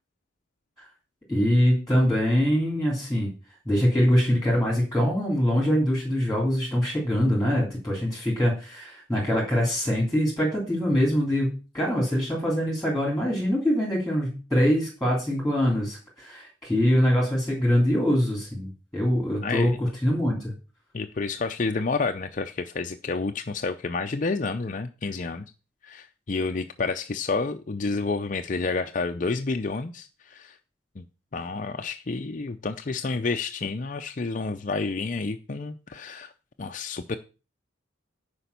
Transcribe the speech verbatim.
E também, assim, deixa aquele gostinho de quero mais e quão longe a indústria dos jogos estão chegando, né? Tipo, a gente fica naquela crescente expectativa mesmo de, caramba, se eles estão fazendo isso agora, imagina o que vem daqui a uns três quatro cinco anos, que o negócio vai ser grandioso, assim. Eu, eu tô Aí, curtindo muito. e por isso que eu acho que eles demoraram, né? Que eu acho que faz que é o último saiu o quê? Mais de dez anos, né? Quinze anos. E eu li que parece que só o desenvolvimento eles já gastaram dois bilhões. Então, eu acho que o tanto que eles estão investindo, eu acho que eles vão vai vir aí com uma super